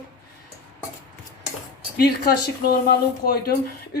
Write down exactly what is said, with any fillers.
Bir kaşık normal un koydum.